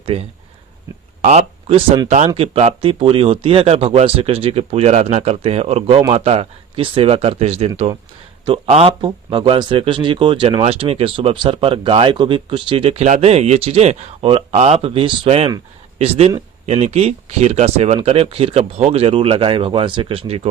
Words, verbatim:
हैं। आपकी संतान की प्राप्ति पूरी होती है अगर भगवान श्री कृष्ण जी की पूजा आराधना करते हैं और गौ माता की सेवा करते हैं इस दिन। तो तो आप भगवान श्री कृष्ण जी को जन्माष्टमी के शुभ अवसर पर गाय को भी कुछ चीजें खिला दें, ये चीजें, और आप भी स्वयं इस दिन यानी कि खीर का सेवन करें, खीर का भोग जरूर लगाएं भगवान श्री कृष्ण जी को।